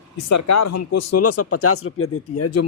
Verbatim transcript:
कि सरकार हमको सोलह सौ पचास रुपये देती है जो